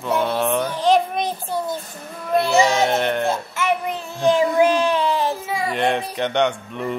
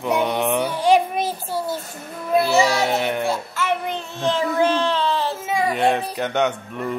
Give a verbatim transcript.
Everything is red. Yeah. Everything red. Yes, and that's blue.